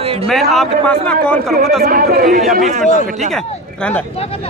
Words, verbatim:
मैं आपके पास ना कॉल करूँगा दस मिनट या बीस मिनट, ठीक है? रहना